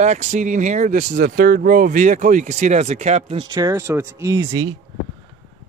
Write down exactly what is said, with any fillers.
Back seating here. This is a third row vehicle. You can see it has a captain's chair, so it's easy.